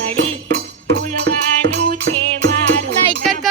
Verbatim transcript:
ફૂલવાનું છે મારું